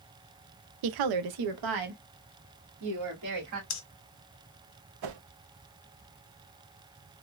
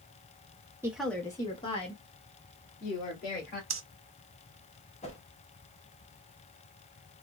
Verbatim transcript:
He colored as he replied, "You are very kind."